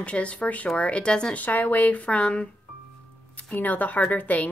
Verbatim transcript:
punches for sure. It doesn't shy away from, you know, the harder things.